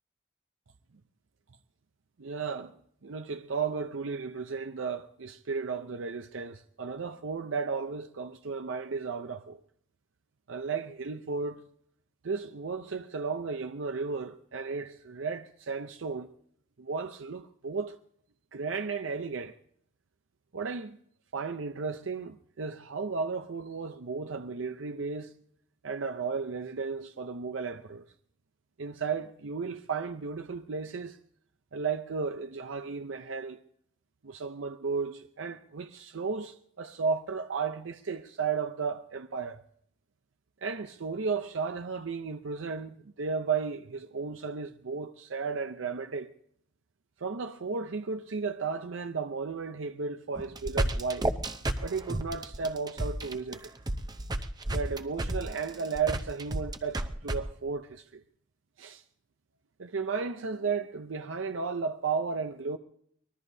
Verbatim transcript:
Yeah, you know, Chittagong truly represent the spirit of the resistance. Another fort that always comes to my mind is Agra Fort. Unlike hill forts, this one sits along the Yamuna River and its red sandstone walls look both grand and elegant. What I find interesting is how Agra Fort was both a military base and a royal residence for the Mughal emperors. Inside, you will find beautiful places like uh, Jahangir Mahal, Musamman Burj, and which shows a softer artistic side of the empire. And story of Shah Jahan being imprisoned there by his own son is both sad and dramatic. From the fort, he could see the Taj Mahal, the monument he built for his beloved wife, but he could not step outside to visit it. That emotional angle adds a human touch to the fort history. It reminds us that behind all the power and glory